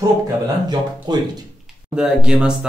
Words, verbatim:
probka bilan yopib qo'ydik. Unda Gemma